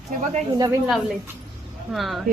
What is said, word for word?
हे बघा हे नवीन लावले. हा